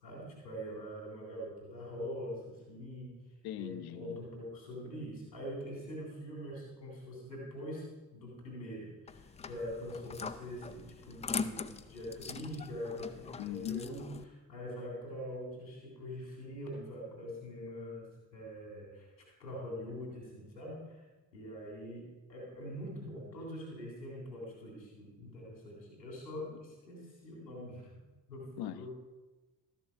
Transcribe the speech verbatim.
Aí a gente vai levar uma garota da roça, assim, e aí Entendi. conta um pouco sobre isso. Aí o terceiro filme é como se fosse depois do primeiro, que é como se fosse uma série tipo de, de atriz, que ela gosta de Uhum. conteúdo, aí vai para outros tipos de filmes, vai para cinemas, é, tipo para Hollywood, assim, sabe? E aí é, é muito bom. Todos os três têm um plot twist interessante. Eu só esqueci o nome do Ah, filme.